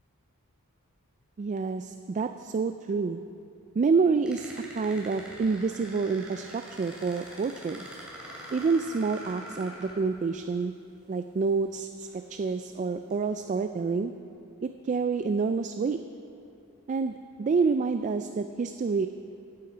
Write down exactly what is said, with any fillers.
Yes, that's so true. Memory is a kind of invisible infrastructure for culture. Even small acts of documentation, like notes, sketches, or oral storytelling, it carry enormous weight. And they remind us that history